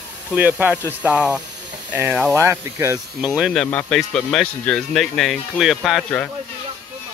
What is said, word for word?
Cleopatra style. And I laugh because Melinda in my Facebook Messenger is nicknamed Cleopatra.